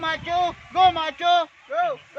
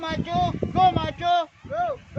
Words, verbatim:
Macho, go Macho, go.